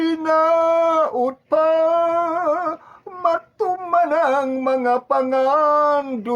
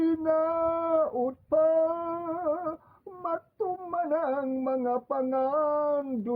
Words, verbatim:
Inaot pa, matumana ang mga pangando.